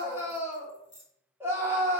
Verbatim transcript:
Ah!